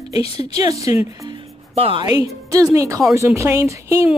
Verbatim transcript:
a suggestion by Disney Cars and Planes. He